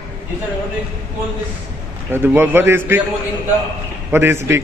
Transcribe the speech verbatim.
Yes, sir. What do you call this? What, what is big? What is big?